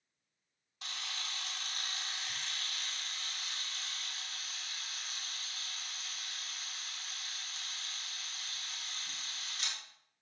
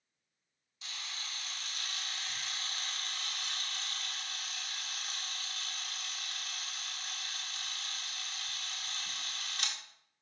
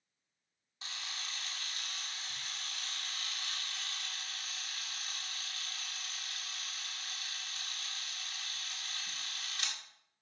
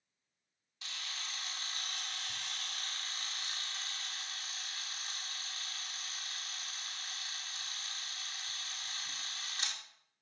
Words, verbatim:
(no speech)